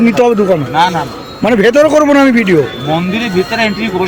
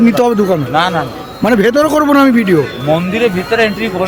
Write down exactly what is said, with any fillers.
নিতে হবে দোকানে? না না, মানে ভেতরে করবো না আমি ভিডিও, মন্দিরের ভিতরে এন্ট্রি করবো।